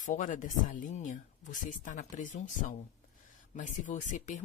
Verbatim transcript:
fora dessa linha, você está na presunção. Mas se você permanecer